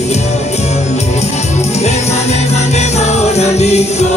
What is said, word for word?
Nema, nema, nema, ona niko